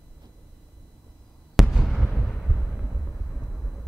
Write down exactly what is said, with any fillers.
(no speech)